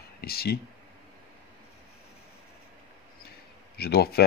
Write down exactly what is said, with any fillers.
ici. Je dois faire